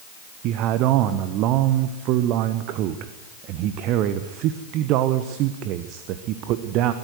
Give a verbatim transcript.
He had on a long fur-lined coat, and he carried a fifty-dollar suitcase that he put down